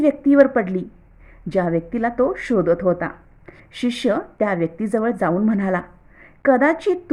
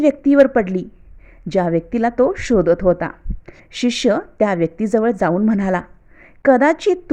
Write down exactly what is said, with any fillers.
व्यक्तीवर पडली, ज्या व्यक्तीला तो शोधत होता. शिष्य त्या व्यक्तीजवळ जाऊन म्हणाला, कदाचित